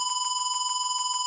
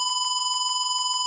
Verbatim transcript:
(no speech)